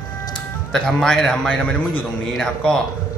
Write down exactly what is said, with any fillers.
แต่ทำไมแต่ทำไมทำไมต้องมาอยู่ตรงนี้นะครับก็